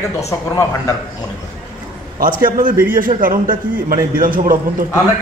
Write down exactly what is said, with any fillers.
দশকর্মা ভান্ডার মনে করি। আজকে আপনাদের বেরিয়ে আসার কারণটা কি, মানে বিধানসভার অভ্যন্তর? আমরা